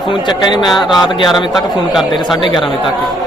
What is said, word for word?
Phone ਚੱਕਿਆ ਨਹੀਂ। ਮੈਂ ਰਾਤ ਗਿਆਰਾਂ ਵਜੇ ਤੱਕ ਫੋਨ ਕਰਦੇ ਰਹੇ, ਸਾਢੇ ਗਿਆਰਾਂ ਵਜੇ ਤੱਕ।